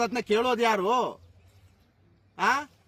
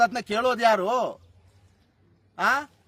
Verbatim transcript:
ಅದನ್ನ ಕೇಳೋದು ಯಾರು? ಆ